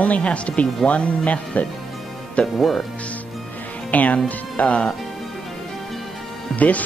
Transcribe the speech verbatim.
only has to be one method that works. And uh, this